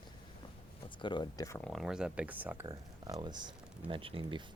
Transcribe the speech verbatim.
Let's go to a different one. Where's that big sucker I was mentioning before?